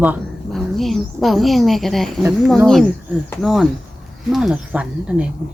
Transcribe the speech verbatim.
บ่เบาแห้งเบาแห้งแม่ก็ได้มันบ่ยินเออนอนนอนหลับฝันตอนไหนพุ่น